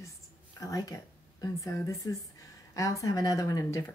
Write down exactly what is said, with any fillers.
just, I like it. And so this is, I also have another one in a different